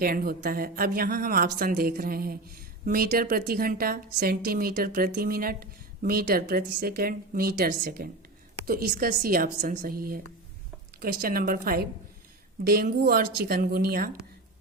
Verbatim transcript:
Tend होता है। अब यहाँ हम ऑप्शन देख रहे हैं, मीटर प्रति घंटा, सेंटीमीटर प्रति मिनट, मीटर प्रति सेकंड, मीटर सेकंड, तो इसका सी ऑप्शन सही है। क्वेश्चन नंबर फाइव, डेंगू और चिकनगुनिया